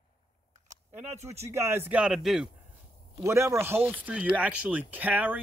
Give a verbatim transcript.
And that's what you guys got to do. Whatever holster you actually carry,